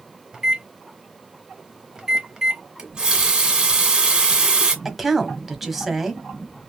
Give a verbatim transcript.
Account, did you say?